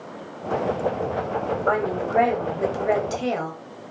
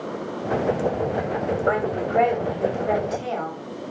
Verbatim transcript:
Finding the red with the red tail.